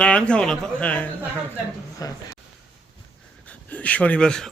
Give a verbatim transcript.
আমি খাবো না। হ্যাঁ, শনিবার